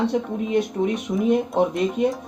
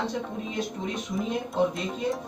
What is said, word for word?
से पूरी ये स्टोरी सुनिए और देखिए।